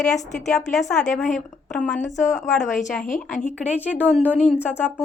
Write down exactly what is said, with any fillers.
असते ते आपल्या साध्या बाहीप्रमाणेच वाढवायचे आहे आणि इकडे जे दोन दोन इंचाचा आपण